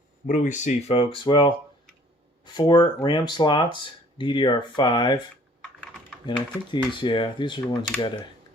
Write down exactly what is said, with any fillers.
what do we see, folks? Well, four RAM slots, D D R five, and I think these, yeah, these are the ones you got to